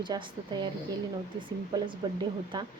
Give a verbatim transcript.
जास्त तयारी केली नव्हती, सिम्पलच बड्डे होता.